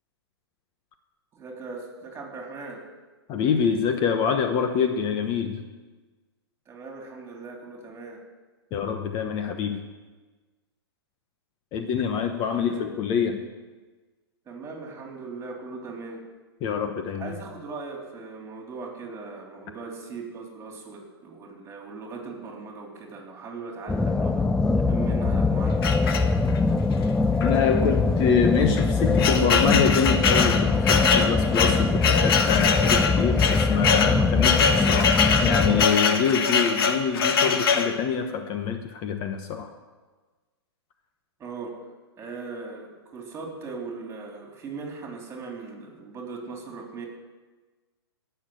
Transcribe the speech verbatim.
ازيك يا ازيك يا عبد الرحمن؟ حبيبي، ازيك يا ابو علي؟ اخبارك ايه يا جميل؟ تمام، الحمد لله، كله تمام. يا رب دايما يا حبيبي. ايه الدنيا معاك وعامل ايه في الكليه؟ تمام، الحمد لله، كله تمام. يا رب دايما. عايز اخد رأيك في موضوع كده، موضوع السي بلس بلس واللغات البرمجة وكده، لو حابب اتعلم لغة بما ان حضرتك مهندس يعني. انا كنت ماشي في سكه البرمجه جامد قوي، بلس بلس وكنت خدت حاجات كتير بس ما ما كملتش الصراحه، يعني دي دي دي دي شغل حاجه تانيه فكملت في حاجه تانيه الصراحه. اه. آه، كورسات وال... في منحة انا سامع من مبادرة مصر الرقمية